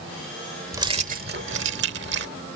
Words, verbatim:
(no speech)